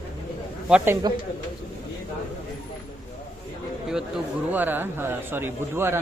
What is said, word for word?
what time ಇವತ್ತು ಗುರುವಾರ ಸಾರಿ ಬುಧವಾರ